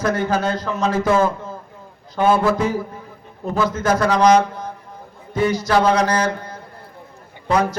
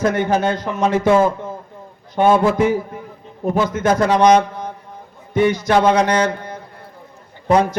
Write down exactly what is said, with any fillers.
এখানে সম্মানিত সভাপতি উপস্থিত আছেন আমার তিস চা বাগানের পঞ্চায়েত